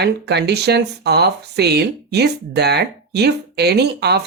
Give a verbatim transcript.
and conditions of sale is that if any of